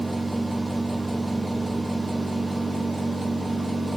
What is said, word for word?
(no speech)